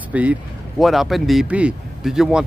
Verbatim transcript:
feed. What up, N D P? Did you want